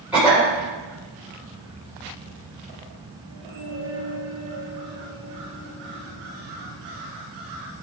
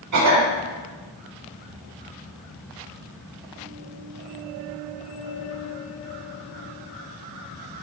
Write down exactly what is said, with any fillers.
(no speech)